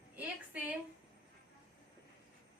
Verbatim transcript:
एक से